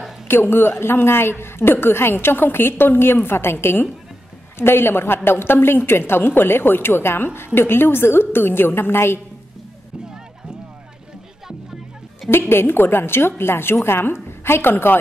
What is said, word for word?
kiệu ngựa Long Ngai được cử hành trong không khí tôn nghiêm và thành kính. Đây là một hoạt động tâm linh truyền thống của lễ hội Chùa Gám được lưu giữ từ nhiều năm nay. Đích đến của đoàn rước là Ru Gám, hay còn gọi